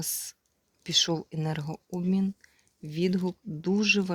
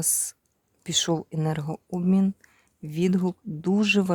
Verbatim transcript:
Пішов енергообмін, відгук дуже важливий.